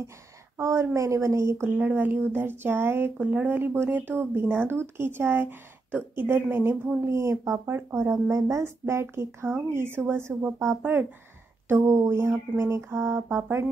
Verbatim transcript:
और मैंने बनाई है कुल्हड़ वाली। उधर चाय कुल्हड़ वाली बोले तो बिना दूध की चाय। तो इधर मैंने भून लिए हैं पापड़ और अब मैं बस बैठ के खाऊंगी सुबह सुबह पापड़। तो यहाँ पे मैंने कहा पापड़